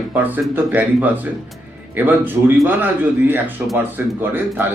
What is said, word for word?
Percent তো tariff আছে। এবার জরিমানা যদি একশো পার্সেন্ট করে তাহলে